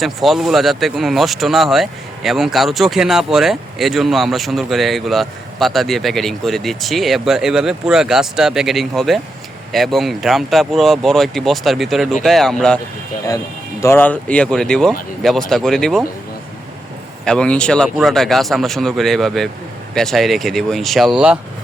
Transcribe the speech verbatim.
ফলগুলো যাতে কোনো নষ্ট না হয় এবং কারো চোখে না পড়ে, এজন্য আমরা সুন্দর করে এগুলা পাতা দিয়ে প্যাকেটিং করে দিচ্ছি। এবার এভাবে পুরো গাছটা প্যাকেটিং হবে এবং ড্রামটা পুরো বড় একটি বস্তার ভিতরে ঢুকায় আমরা ধরার ইয়ে করে দিব, ব্যবস্থা করে দিব এবং ইনশাল্লাহ পুরাটা গাছ আমরা সুন্দর করে এভাবে পেঁচায় রেখে দিব ইনশাল্লাহ।